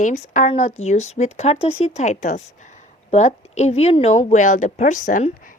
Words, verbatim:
names are not used with courtesy titles, but if you know well the person,